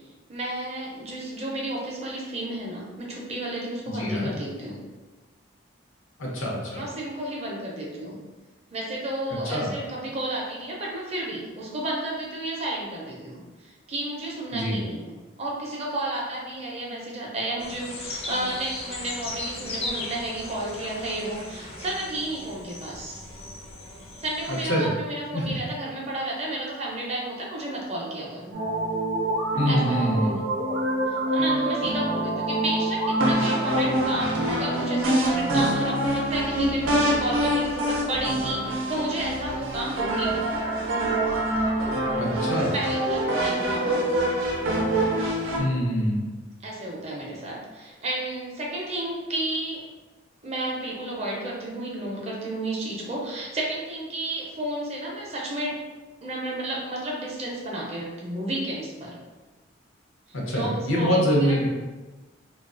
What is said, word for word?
मैं जिस जो मेरी ऑफ़िस वाली सिम है ना, मैं छुट्टी वाले दिन उसको जी बंद ही हाँ। कर देती हूँ। अच्छा, मैं अच्छा। उस सिम को ही बंद कर देती हूँ। वैसे तो अच्छा। ऐसे कभी कॉल आती नहीं है, बट मैं फिर भी उसको बंद कर देती हूँ या साइलेंट कर देती हूँ, कि मुझे सुनना जी। ही नहीं है। और किसी का कॉल आता भी है या मैसेज आता है या मुझे अ, नेक्स्ट मंडे मॉर्निंग ही सुनने को मिलता है कि कॉल किया था ये वो, सर मैं थी नहीं फ़ोन के पास। संडे को मेरे अच्छा जी। घर में मेरा फ़ोन नहीं रहता, घर में पड़ा रहता है, मेरा तो फैमिली टाइम होता है, मुझे मत कॉल किया करो। हुँ, ऐसा हुँ, करती हूँ हुँ। मैं, है ना? तो मैं सीधा बोल देती हूँ कि बेशक कितना भी इम्पोर्टेंट काम हो, अगर कुछ ऐसा इम्पोर्टेंट काम और आपको लगता है कि ठीक है, मुझे कॉल करने की ज़रूरत पड़ेगी, तो मुझे ऐसा वो काम ज़रूरी बताओ। अच्छा। पहले वाला रूटीन बनाओ। हुँ। ऐसे होता है मेरे साथ। एंड सेकंड थिंग कि मैं बिल्कुल अवॉइड करती हूँ, इग्नोर करती हूँ इस चीज़ को। सेकंड थिंग कि फ़ोन से ना मैं सच में न म मतलब मतलब डिस्टेंस बना के रखती हूँ वीकेंड्स पर। अच्छा, डॉम ये बहुत स्क्रॉलिंग ज़रूरी वगैरह है।